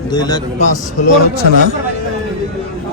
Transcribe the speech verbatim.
দুই লাখ পাঁচ হলে হচ্ছে না।